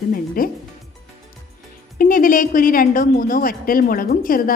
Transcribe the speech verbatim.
എത്തുന്നുണ്ട്. പിന്നെ ഇതിലേക്ക് ഒരു രണ്ടോ മൂന്നോ വറ്റൽ മുളകും ചെറുതായി